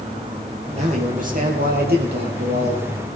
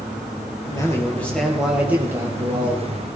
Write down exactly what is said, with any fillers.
Now you understand why I didn't, after all.